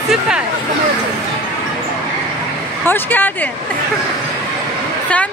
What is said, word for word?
Süper. Hoş geldin. Sen